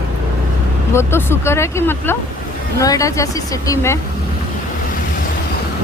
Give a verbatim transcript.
वो तो शुक्र है कि मतलब नोएडा जैसी सिटी में